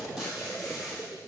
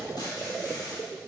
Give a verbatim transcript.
(no speech)